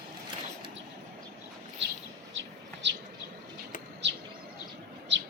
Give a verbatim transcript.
(no speech)